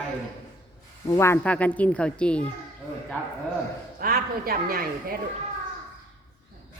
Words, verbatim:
เมื่อวานพากันกินข้าวจีเออจับเออป้าเธอจำใหญ่แท้ดุ